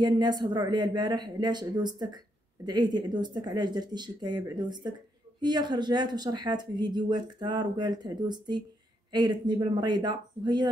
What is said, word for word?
هي الناس هضروا عليها البارح علاش عدوزتك دعيتي عدوزتك علاش درتي شكايه بعدوزتك. هي خرجات وشرحات في فيديوهات كتار وقالت عدوزتي عيرتني بالمريضه وهي